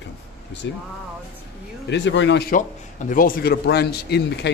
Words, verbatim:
Come, you see? Wow, it's beautiful. It is a very nice shop, and they've also got a branch in the Cambridge